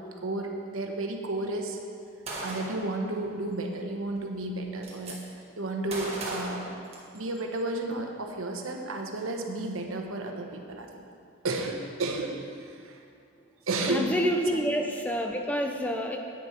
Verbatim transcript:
core, their very core is uh, that you want to do better, you want to be better, or you want to uh, be a better version of, of yourself as well as be better for other people as well. Absolutely, Sorry. yes, uh, because uh,